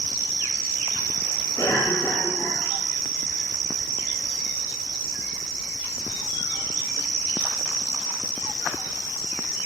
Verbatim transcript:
(no speech)